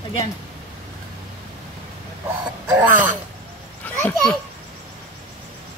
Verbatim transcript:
Again.